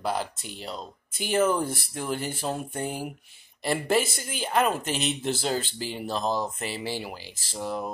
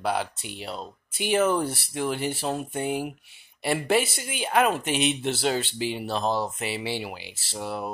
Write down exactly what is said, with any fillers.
about T O T O is doing his own thing, and basically, I don't think he deserves to be in the Hall of Fame anyway, so...